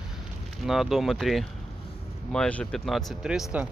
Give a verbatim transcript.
на одометрі майже п'ятнадцять триста.